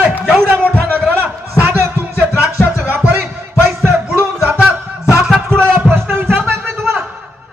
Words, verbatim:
एवढ्या मोठ्या नगराला साधे तुमचे द्राक्षाचे व्यापारी पैसे बुडून जातात जातात कुठे, या प्रश्न विचारतायत नाही तुम्हाला?